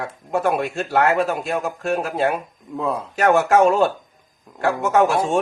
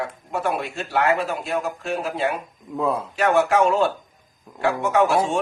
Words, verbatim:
บ่ต้องไปคิดหลายบ่ต้องเกี่ยวกับเครื่องกับหยังบ่เจ้าก็เก้าโลดกับบ่เก้ากับศูนย์